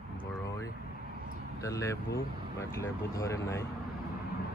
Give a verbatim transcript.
বড়ই এটা লেবু বাট লেবু ধরে নাই